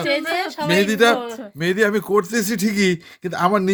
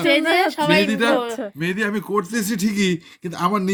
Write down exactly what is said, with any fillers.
মেহেদি আমি করতেছি ঠিকই, কিন্তু আমার